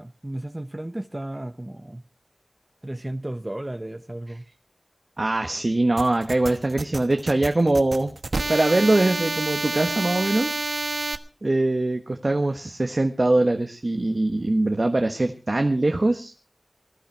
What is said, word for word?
donde estás enfrente está como trescientos dólares, algo. Ah, sí, no, acá igual están carísimas. De hecho, allá como, para verlo desde como tu casa más o menos, eh, costaba como sesenta dólares. Y en verdad para ser tan lejos,